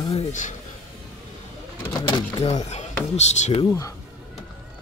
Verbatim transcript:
Right. I've got those two.